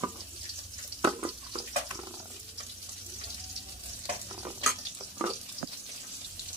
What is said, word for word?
(no speech)